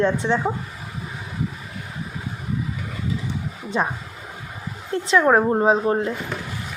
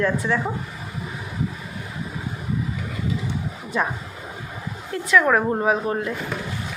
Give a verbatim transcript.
যাচ্ছে দেখো, যা ইচ্ছা করে ভুলভাল করলে।